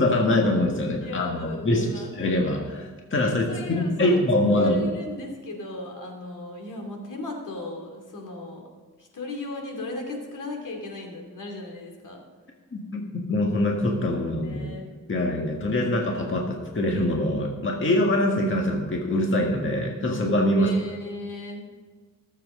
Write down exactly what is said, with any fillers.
だからないと思うんですよね。あの、レシピさえ見れば。ただそれ作りたいとは思わない。全然ですけど、あの、いや、もう手間と、その、一人用にどれだけ作らなきゃいけないんだってなるじゃないですか。もうそんな凝ったものをね。作らないんで、とりあえずなんかパパッと作れるものを、まあ、栄養バランスに関しては結構うるさいので、ちょっとそこは見ます。えー